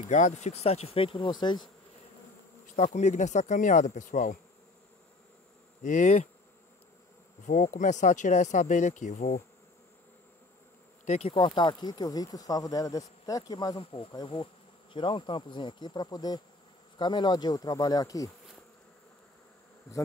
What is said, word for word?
Obrigado, fico satisfeito por vocês estar comigo nessa caminhada, pessoal. E vou começar a tirar essa abelha aqui. Vou ter que cortar aqui, que eu vi que os favos dela descem até aqui mais um pouco. Aí eu vou tirar um tampozinho aqui para poder ficar melhor de eu trabalhar aqui.